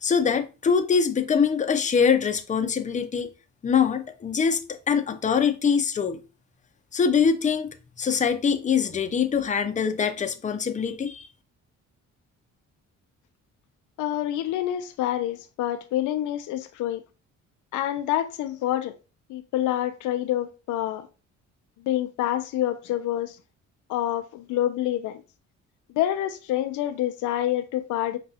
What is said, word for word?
so that truth is becoming a shared responsibility, not just an authority's role. So, do you think society is ready to handle that responsibility? Uh, readiness varies, but willingness is growing, and that's important. People are tired of uh, being passive observers of global events. There is a stranger desire to participate